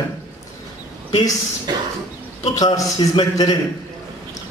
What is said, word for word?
Biz bu tarz hizmetlerin